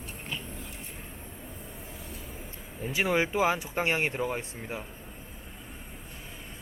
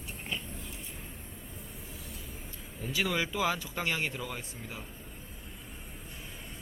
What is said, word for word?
엔진 오일 또한 적당량이 들어가 있습니다.